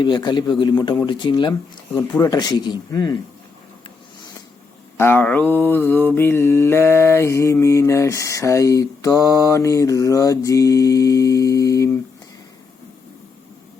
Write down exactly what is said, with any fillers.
ব্যাখ্যা লিপিগুলি মোটামুটি চিনলাম, এখন পুরোটা শিখি। হুম আউযু বিল্লাহি মিনাশ শাইতানির রাজিম।